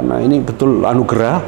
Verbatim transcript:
Nah, ini betul anugerah